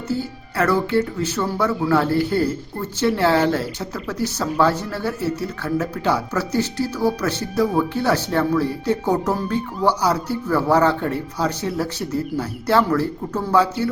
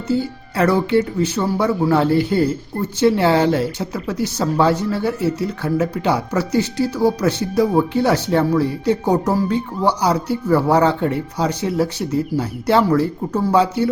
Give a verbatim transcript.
Advocate Vishwambhar गुणाले हे उच्च न्यायालय छत्रपती संभाजीनगर येथील खंडपीठात प्रतिष्ठित व प्रसिद्ध वकील असल्यामुळे ते कौटुंबिक व आर्थिक व्यवहाराकडे फारसे लक्ष देत नाही. त्यामुळे कुटुंबातील